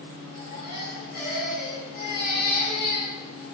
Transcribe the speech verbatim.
(no speech)